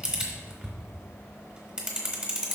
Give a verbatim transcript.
(no speech)